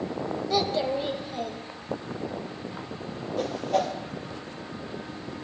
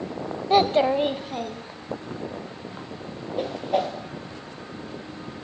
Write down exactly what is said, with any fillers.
The dirty pig.